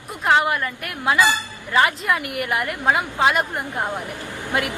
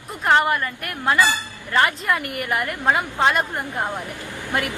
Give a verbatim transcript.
హక్కు కావాలంటే మనం రాజ్యాన్ని ఏలాలి, మనం పాలకులం కావాలి. మరి